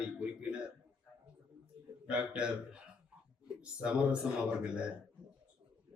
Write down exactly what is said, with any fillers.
உறுப்பினர் டாக்டர் சமரசம் அவர்களை